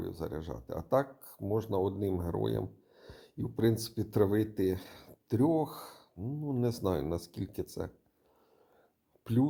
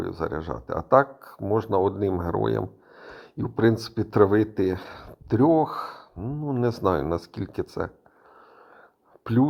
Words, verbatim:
заряджати. А так можна одним героєм і, в принципі, травити трьох. Ну, не знаю, наскільки це плюс.